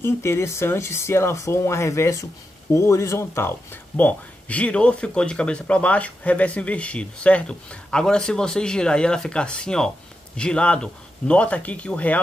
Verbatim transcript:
interessante se ela for um reverso horizontal. Bom, girou, ficou de cabeça para baixo, reverso invertido, certo? Agora se você girar e ela ficar assim, ó, girado, nota aqui que o real